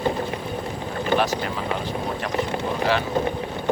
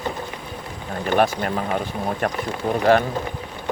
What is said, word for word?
Nah jelas memang harus mengucap syukur kan